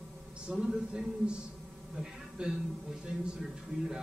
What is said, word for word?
some of the things that happen were things that are tweeted